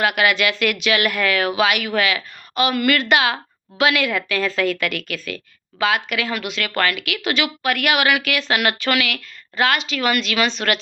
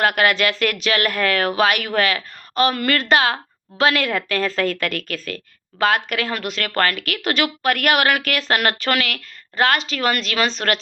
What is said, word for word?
करा, जैसे जल है, वायु है और मृदा बने रहते हैं सही तरीके से। बात करें हम दूसरे पॉइंट की, तो जो पर्यावरण के संरक्षकों ने राष्ट्रीय वन जीवन सुरक्षा